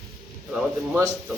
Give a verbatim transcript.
मस्त